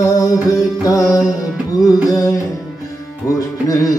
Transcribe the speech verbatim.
का पुगल